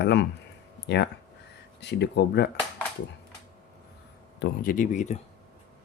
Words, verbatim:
dalam ya, si The Cobra tuh tuh jadi begitu.